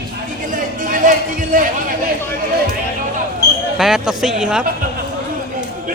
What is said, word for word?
แปดต่อสี่ครับ